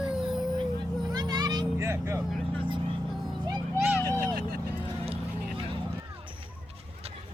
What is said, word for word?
Yeah, go.